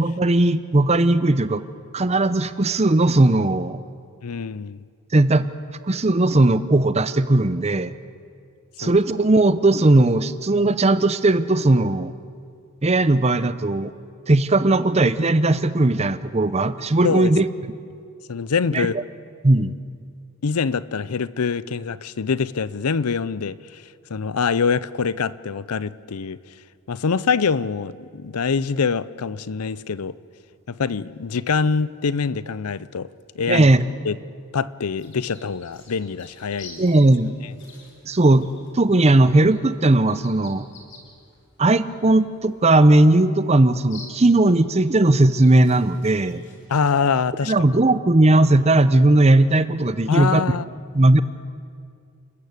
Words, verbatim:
分かり、分かりにくいというか、必ず複数のその、うん、選択、複数のその候補を出してくるんで、それと思うと、その質問がちゃんとしてると、その エーアイ の場合だと、的確な答えをいきなり出してくるみたいなところがあって、絞り込みできる。その全部、うん、以前だったらヘルプ検索して出てきたやつ全部読んで、そのああようやくこれかって分かるっていう、まあ、その作業も大事ではかもしれないんですけど、やっぱり時間って面で考えると エーアイ でパッてできちゃった方が便利だし早いですよね。えー、そう特にあのヘルプってのはそのアイコンとかメニューとかのその機能についての説明なので、ああ確かにどう組み合わせたら自分のやりたいことができるかってまあ